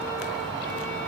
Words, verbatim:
(no speech)